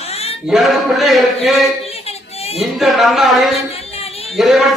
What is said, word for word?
எனது பிள்ளைகளுக்கு இந்த நன்னாளில் இறைவன்